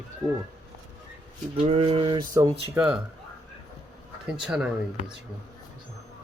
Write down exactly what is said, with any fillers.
있고 물성치가 괜찮아요 이게 지금.